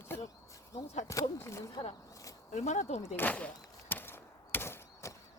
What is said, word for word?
저처럼 농사 처음 짓는 사람 얼마나 도움이 되겠어요.